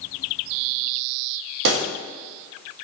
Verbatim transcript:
(no speech)